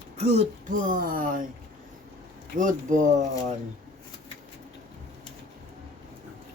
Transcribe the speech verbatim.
Good boy. Good boy.